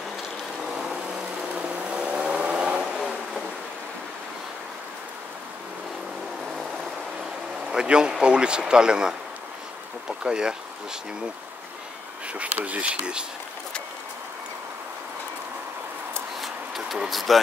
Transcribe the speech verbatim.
Пойдем по улице Таллина. Ну, пока я засниму все, что здесь есть. Вот это вот здание.